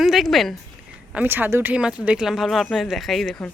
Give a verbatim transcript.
দেখবেন আমি ছাদে উঠেই মাত্র দেখলাম, ভাবলাম আপনাদের দেখাই। দেখুন